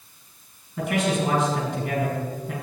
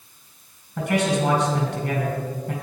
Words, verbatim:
Actresses watch them together and